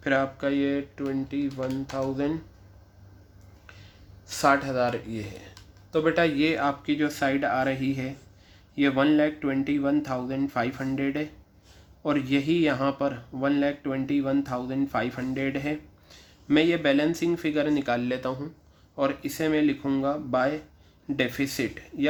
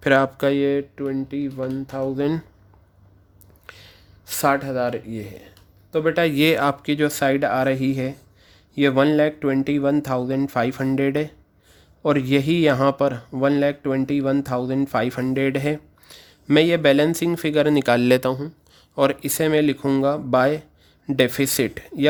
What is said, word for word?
फिर आपका ये ट्वेंटी वन थाउजेंड साठ हज़ार ये है। तो बेटा ये आपकी जो साइड आ रही है ये one lakh twenty one thousand five hundred है और यही यहाँ पर one lakh twenty one thousand five hundred है। मैं ये बैलेंसिंग फ़िगर निकाल लेता हूँ और इसे मैं लिखूँगा बाय डेफिसिट या